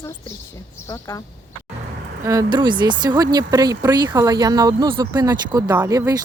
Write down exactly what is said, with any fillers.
зустрічі. Пока. Друзі, сьогодні проїхала я на одну зупиночку далі.